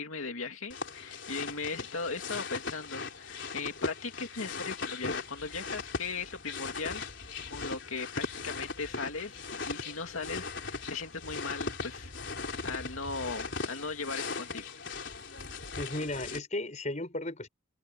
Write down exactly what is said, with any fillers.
irme de viaje y me he estado, he estado pensando, eh, ¿para ti qué es necesario cuando viajas? Cuando viajas, ¿qué es lo primordial con lo que prácticamente sales? Y si no sales, te sientes muy mal, pues, al no, al no llevar eso contigo. Pues mira, es que si hay un par de cositas